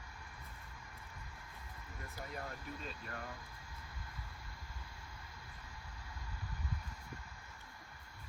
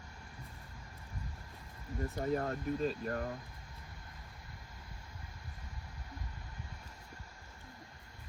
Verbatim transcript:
That's how y'all do that, y'all.